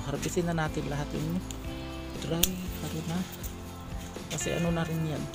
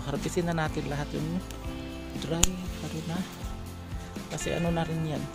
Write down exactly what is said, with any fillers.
harvestin na natin lahat yung dry, karo na kasi ano na rin yan,